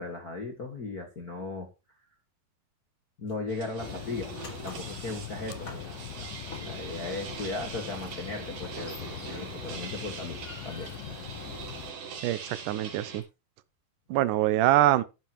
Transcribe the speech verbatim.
relajaditos y así no, no llegar a la fatiga. Tampoco es que buscas eso. La idea es cuidarte, o sea, mantenerte, pues, totalmente por salud también. Exactamente así. Bueno, voy a